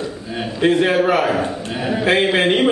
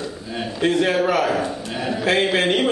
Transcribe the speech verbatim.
Amen. Is that right? Amen. Amen. Even